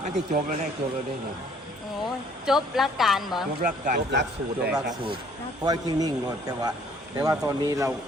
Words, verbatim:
อันที่จบแล้วได้จบแล้วได้เนี่ยโอ้จบหลักการบ่จบหลักการจบหลักสูตรจบหลักสูตรเพราะว่าที่นิ่งหมดแต่ว่าแต่ว่าตอนนี้เรา